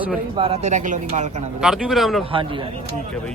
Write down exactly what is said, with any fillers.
ਬਾਰਾਂ ਤੇਰਾਂ ਕਿਲੋ ਦੀ ਮਾਲਕਣਾ ਕਰ ਜੂ ਵੀ ਆਰਾਮ ਨਾਲ। ਹਾਂਜੀ ਹਾਂਜੀ ਠੀਕ ਹੈ ਬਾਈ।